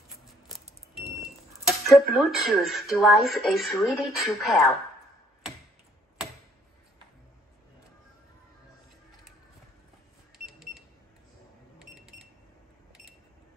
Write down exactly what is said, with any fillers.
The Bluetooth device is ready to pair.